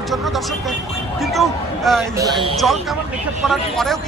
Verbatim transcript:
জন্য দর্শকদের কিন্তু জল কামান নিক্ষেপ করার পরেও